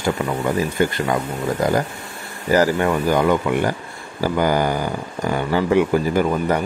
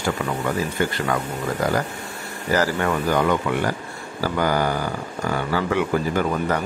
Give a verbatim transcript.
Disturb பண்ணக்கூடாது, infection ஆகுங்கிறதால யாருமே வந்து அலோவ் பண்ணல. நம்ம நண்பர்கள் கொஞ்சம் பேர் வந்தாங்க.